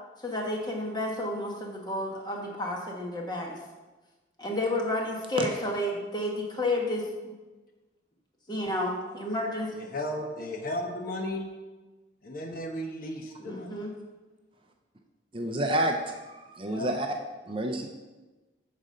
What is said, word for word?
so that they can embezzle most of the gold on deposit in their banks. And they were running scared, so they, they declared this, you know, emergency. They held, they held the money, and then they released the money. Mm-hmm. It was an act. It was an act. Emergency.